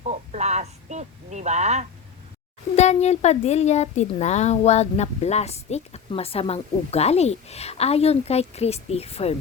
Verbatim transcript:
O plastic, di ba? Daniel Padilla tinawag na plastic at masamang ugali ayon kay Christy Fermin.